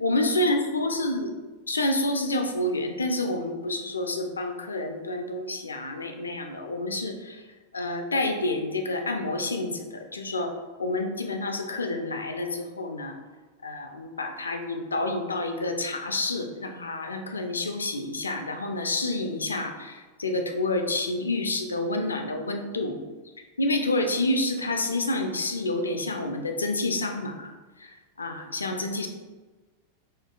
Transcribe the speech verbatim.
我们虽然说是虽然说是叫服务员，但是我们不是说是帮客人端东西啊那那样的，我们是呃带一点这个按摩性质的，就是说我们基本上是客人来了之后呢，呃，我们把他引导引到一个茶室，让他让客人休息一下，然后呢适应一下这个土耳其浴室的温暖的温度，因为土耳其浴室它实际上是有点像我们的蒸汽桑拿啊，像蒸汽。